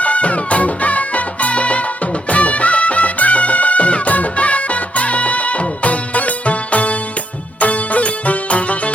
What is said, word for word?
(no speech)